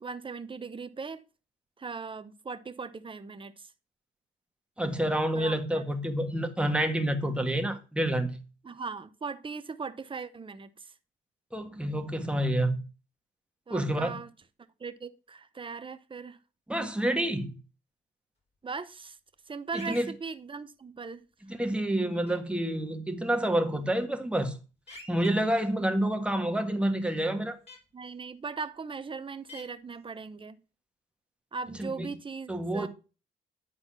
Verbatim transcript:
One seventy degree पे forty forty five minutes. अच्छा, round मुझे लगता है फोर्टी नाइन्टी मिनट टोटल, यही ना, डेढ़ घंटे। हाँ, फोर्टी से forty five minutes. Okay okay, समझ गया। तो उसके बाद चॉकलेट केक तैयार है फिर। बस रेडी? बस सिंपल रेसिपी, एकदम सिंपल। इतनी सी मतलब कि इतना सा वर्क होता है बस बस मुझे लगा इसमें घंटों का काम होगा, दिन भर निकल जाएगा मेरा। नहीं नहीं, बट आपको मेजरमेंट सही रखने पड़ेंगे। आप जो भी चीज तो वो